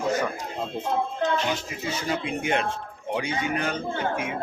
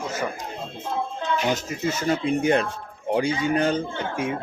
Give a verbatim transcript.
constitution of ইন্ডিয়ার original একটি